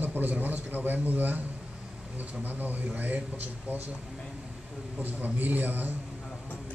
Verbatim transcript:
Por los hermanos que no vemos, ¿verdad? Por nuestro hermano Israel, por su esposa, por su familia, ¿verdad?